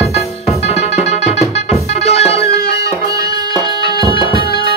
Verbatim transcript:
(no speech)